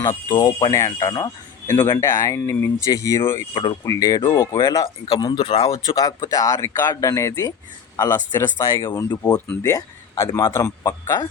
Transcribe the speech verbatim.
నా తోపనే అంటాను. ఎందుకంటే ఆయన్ని మించే హీరో ఇప్పటివరకు లేడు. ఒకవేళ ఇంకా ముందు రావచ్చు, కాకపోతే ఆ రికార్డ్ అనేది అలా స్థిరస్థాయిగా ఉండిపోతుంది, అది మాత్రం పక్కా.